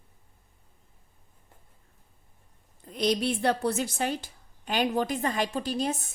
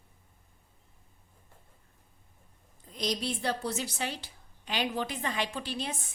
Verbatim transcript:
A B is the opposite side. And what is the hypotenuse?